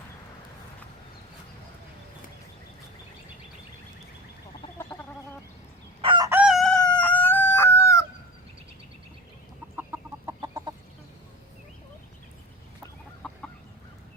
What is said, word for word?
(no speech)